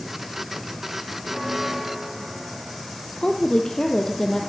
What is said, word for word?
Hopefully Carrot did not